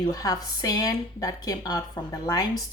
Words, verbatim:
You have sand that came out from the limestone.